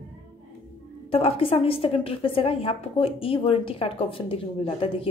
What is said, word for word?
तब आपके सामने सेकंड तरफ पे सेगा यहाँ आपको ई वारंटी कार्ड का ऑप्शन देखने को मिल जाता है। देखिए